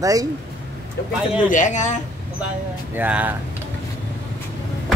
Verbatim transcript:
tí chúc cái sinh vui vẻ nha. Dạ.